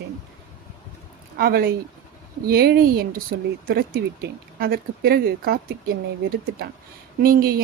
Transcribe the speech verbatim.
அவளை ஏழை என்று சொல்லி துரத்திவிட்டேன். அதற்கு பிறகு கார்த்திக் என்னை வெறுத்துட்டான். நீங்கள்